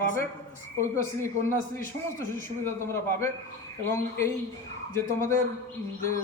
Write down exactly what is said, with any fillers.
পাবে, ঐক্যশ্রী, কন্যাশ্রী সমস্ত সুযোগ সুবিধা তোমরা পাবে। এবং এই যে তোমাদের যে